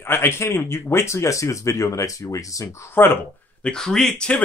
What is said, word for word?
I, I can't even... You, wait till you guys see this video in the next few weeks. It's incredible. The creativity...